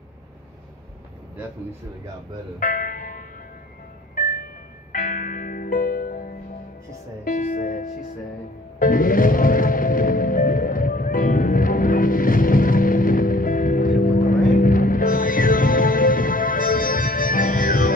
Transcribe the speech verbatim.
Definitely should have got better. She said, she said, she said.